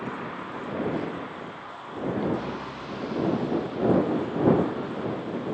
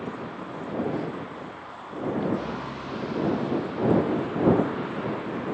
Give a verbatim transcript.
(no speech)